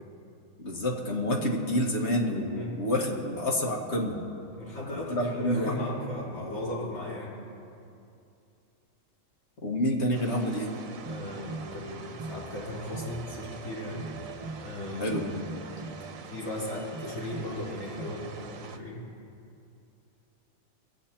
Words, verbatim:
بالظبط، كان مواكب الجيل زمان مم. و- وواخد العصر على القمه. حتى لا خلي بالك كمان عبد عبد الله ظبط معايا يعني. ومين تاني غير عمرو دياب؟ آه، ساعات كانت تامر حسني بس مش كتير يعني. آه، حلو. في بقى ساعات شيرين برضه أغنية حلوة. شيرين